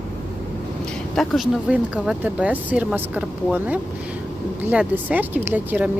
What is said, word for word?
Також новинка в АТБ, сир маскарпоне для десертів, для тірамісу.